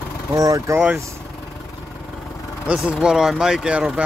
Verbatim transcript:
Alright guys, this is what I make out of